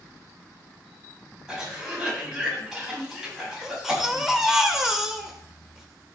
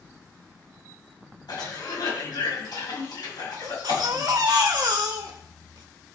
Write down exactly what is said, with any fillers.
(no speech)